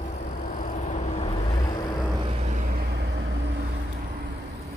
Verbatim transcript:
(no speech)